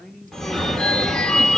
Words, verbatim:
ninety-three.